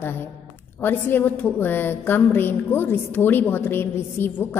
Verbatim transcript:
है और इसलिए वो कम रेन को थोड़ी बहुत रेन रिसीव वो